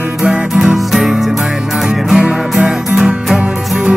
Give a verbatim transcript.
black, slave tonight, knocking on my back.